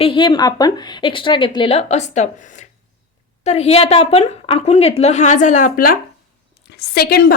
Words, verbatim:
ते हे आपण एक्स्ट्रा घेतलेलं असतं. तर हे आता आपण आखून घेतलं. हा झाला आपला सेकंड भाग.